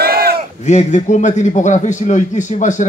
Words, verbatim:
Διεκδικούμε την υπογραφή συλλογικής σύμβασης